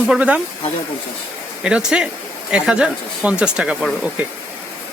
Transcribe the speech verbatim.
পড়বে দাম? এটা হচ্ছে এক হাজার পঞ্চাশ টাকা পড়বে। ওকে।